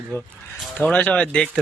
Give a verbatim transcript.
তোমরা সবাই দেখতে